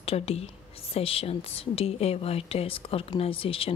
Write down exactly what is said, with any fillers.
study sessions, D I Y task organization.